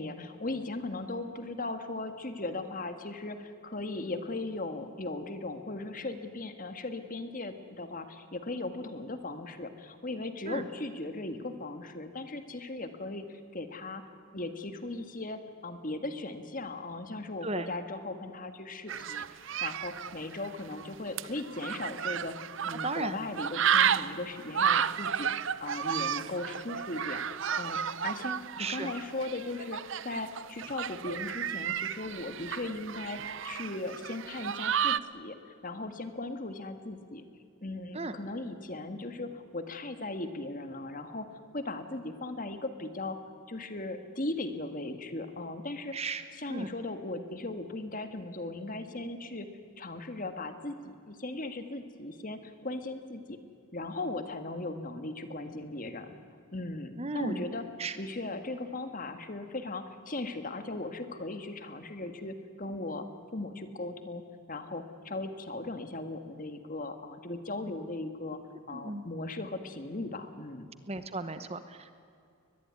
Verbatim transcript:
我以前可能都不知道说拒绝的话，其实可以也可以有有这种或者说设计边呃设立边界的话，也可以有不同的方式。我以为只有嗯。拒绝这一个方式，但是其实也可以给他也提出一些嗯别的选项啊，像是我回对。家之后跟他去视频，然后每周可能就会可以减少这个嗯当然。额外的一个亲情一个时间，让我自己啊、呃也能够舒服一点。嗯，而且你刚是。才说的就是在去照顾别人之前，其实我的确应该去先看一下自己，然后先关注一下自己。嗯，可嗯。能以前就是我太在意别人了，然后会把自己放在一个比较就是低的一个位置，嗯，但是是。嗯。像你说的，我的确我不应该这么做，我应该先去尝试着把自己先认识自己，先关心自己，然后我才能有能力去关心别人。嗯，那我觉嗯。得的是。确这个方法是非常现实的，而且我是可以去尝试着去跟我父母去沟通，然后稍微调整一下我们的一个呃这个交流的一个呃嗯。模式和频率吧。嗯没错没错。